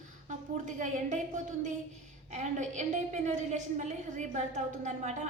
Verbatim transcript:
పూర్తిగా ఎండ్ అయిపోతుంది. And end అయిపోయిన రిలేషన్ మళ్ళీ రీబర్త్ అవుతుంది అనమాట.